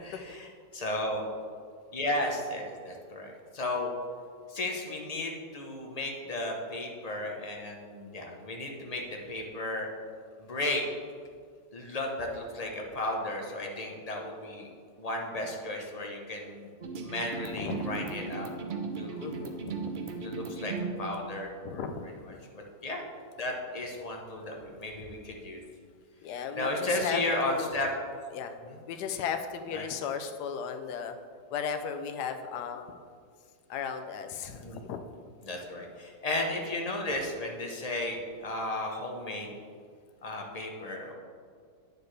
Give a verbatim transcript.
So yes, yes, that's correct. So since we need to make the paper and yeah, we need to make the paper break lot that looks like a powder. So I think that would be one best choice where you can manually grind it up to it looks like a powder or pretty much. But yeah, that is one tool that we, maybe we could use. Yeah, Now we it just says have here on to, step. yeah, we just have to be Right. resourceful on the whatever we have uh, around us. That's right. And if you notice, when they say uh, homemade uh, paper,